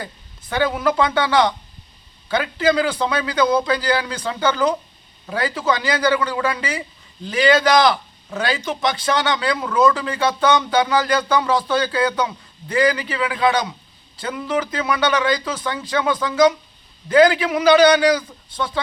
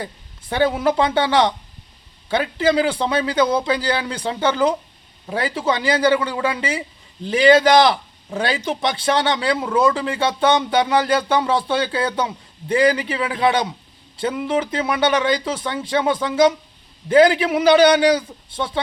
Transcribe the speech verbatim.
సరే ఉన్న పంట అన్న కరెక్ట్గా మీరు సమయం మీద ఓపెన్ చేయండి మీ సెంటర్లు, రైతుకు అన్యాయం జరగకుండా చూడండి. లేదా రైతు పక్షాన మేము రోడ్డు మీకు వస్తాం, ధర్నాలు చేస్తాం, రాస్తాం చేస్తాం, దేనికి వెనకాడం. చందుర్తి మండల రైతు సంక్షేమ సంఘం దేనికి ముందడ స్పష్టంగా